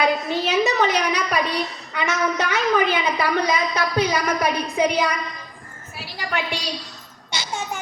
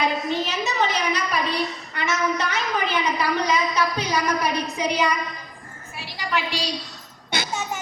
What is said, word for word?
நீ எந்த மொழியை வேணா படி, ஆனா உன் தாய்மொழியான தமிழ தப்பு இல்லாம படி, சரியா? சரிங்க பாட்டி.